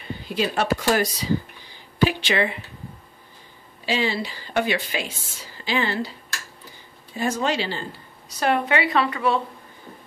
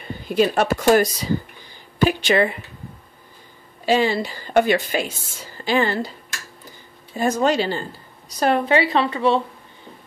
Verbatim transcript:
you get an up-close picture and of your face, and it has light in it. So very comfortable.